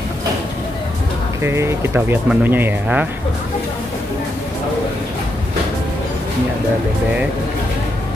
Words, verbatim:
Oke, kita lihat menunya ya. Ini ada bebek.